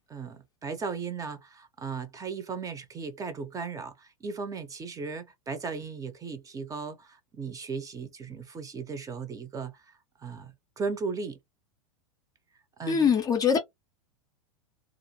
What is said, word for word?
呃，白噪音呢，呃，它一方面是可以盖住干扰，一方面其实白噪音也可以提高你学习，就是你复习的时候的一个呃专注力。嗯，嗯，我觉得